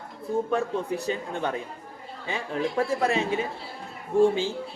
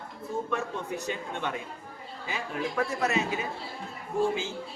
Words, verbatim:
Super position എന്ന് പറയും. ഏഹ് എളുപ്പത്തിൽ പറയാമെങ്കിൽ ഭൂമി,